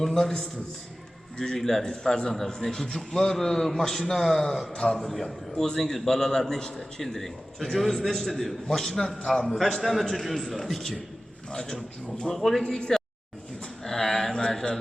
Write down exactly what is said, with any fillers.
Jurnalistiz. Cücükləriz, farzandlarınız ne iş? Çocuklar e, maşina tamiri yapıyor. O'zingiz balalar ne işte? Çildirin. Çocuğunuz ne işte diyor? Maşina tamiri. Kaç tane çocuğunuz var? İki. İki çocuğum var. İki. Ha, maşallah.